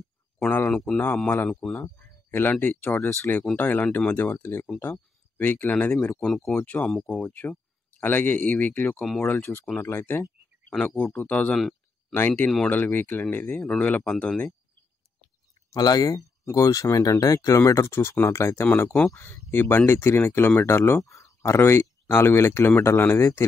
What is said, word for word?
కొనాలనుకున్నా అమ్మాలనుకున్నా ఎలాంటి చార్జెస్ లేకుండా ఎలాంటి మధ్యవర్తి లేకుండా వెహికల్ అనేది మీరు కొనుక్కోవచ్చు, అమ్ముకోవచ్చు. అలాగే ఈ వెహికల్ యొక్క మోడల్ చూసుకున్నట్లయితే మనకు two thousand nineteen model vehicle అండి, ఇది రెండు వేల పంతొమ్మిది. అలాగే ఇంకో విషయం ఏంటంటే కిలోమీటర్ చూసుకున్నట్లయితే మనకు ఈ బండి తిరిగిన కిలోమీటర్లు అరవై నాలుగు వేల కిలోమీటర్లు అనేది